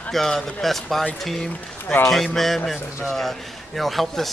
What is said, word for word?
Uh, the Best Buy team that came in and uh, you know helped us